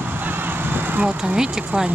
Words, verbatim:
Вот он, видите, кланяется.